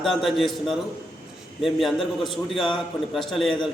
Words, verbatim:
సిద్ధాంతం చేస్తున్నారు. మేము మీ అందరికీ ఒక సూటిగా కొన్ని ప్రశ్నలు వేయదలుచుకున్నాం.